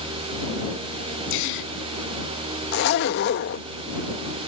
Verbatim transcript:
(no speech)